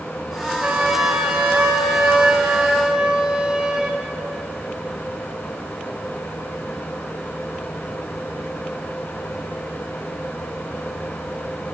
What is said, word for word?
(no speech)